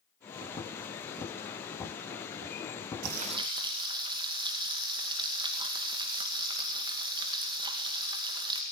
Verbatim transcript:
(no speech)